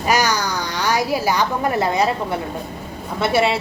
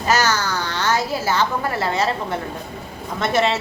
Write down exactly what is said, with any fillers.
ആ അരിയല്ല, ആ പൊങ്കലല്ല, വേറെ പൊങ്കലുണ്ട്. അമ്മ ചെറിയ